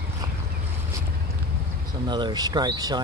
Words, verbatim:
It's another striped shiner.